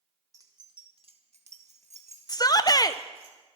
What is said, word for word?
Stop it!